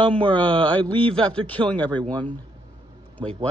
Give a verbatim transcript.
Um, where uh, I leave after killing everyone. Wait, what?